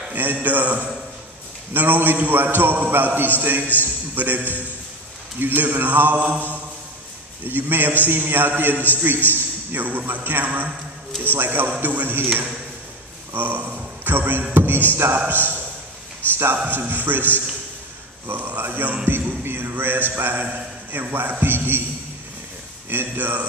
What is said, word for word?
And uh, not only do I talk about these things, but if you live in Holland, you may have seen me out there in the streets, you know, with my camera, just like I was doing here, uh, covering police stops, stops and frisk, uh, young people being harassed by N Y P D. And uh,